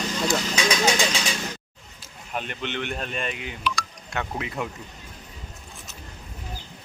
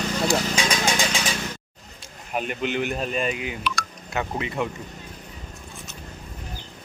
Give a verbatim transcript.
ହାଲେ ବୁଲି ବୁଲି ହାଲିଆ ହେଇକି କାକୁଡ଼ି ଖାଉଛୁ।